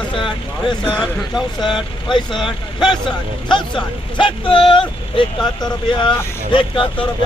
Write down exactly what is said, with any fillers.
त्रेसठ चौसठ पैंसठ छसठ सड़सठ छहत्तर इकहत्तर रुपया इकहत्तर रुपया